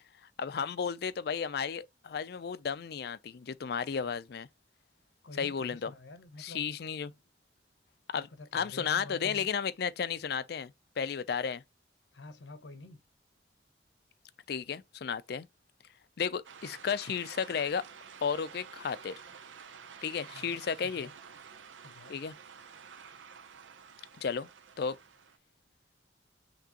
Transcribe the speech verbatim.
अब हम बोलते तो भाई हमारी आवाज में वो दम नहीं आती जो तुम्हारी आवाज में है। कोई सही नहीं, तुम बोले ही तो। सुनाओ यार, मतलब शीश नहीं जो। अब मतलब हम तुम्हारी आवाज सुना में तो दें, लेकिन हम इतने अच्छा नहीं सुनाते हैं, पहली बता रहे हैं। हाँ सुनाओ, कोई नहीं। ठीक है, सुनाते हैं। देखो, इसका शीर्षक रहेगा औरों के खातिर। ठीक है, हाँ शीर्षक है ठीक ये। है। ठीक है। ठीक है, चलो तो